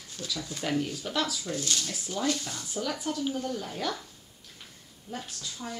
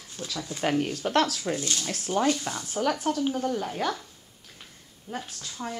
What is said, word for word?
which I could then use. But that's really nice, like that. So let's add another layer. Let's try